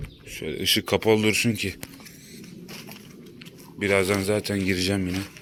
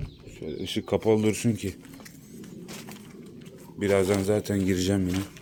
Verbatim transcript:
Şöyle ışık kapalı dursun ki birazdan zaten gireceğim yine.